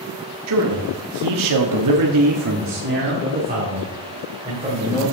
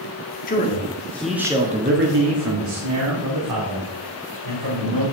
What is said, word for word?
Surely he shall deliver thee from the snare of the fowler, and from the